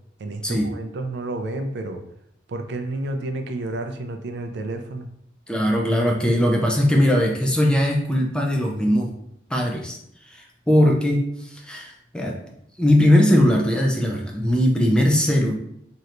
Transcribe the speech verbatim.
En estos Sí, momentos no lo ven, pero ¿por qué el niño tiene que llorar si no tiene el teléfono? claro, claro, es que lo que pasa es que, mira, ves que eso ya es culpa de los mismos padres, porque eh, mi primer celular, te voy a decir la verdad, mi primer celu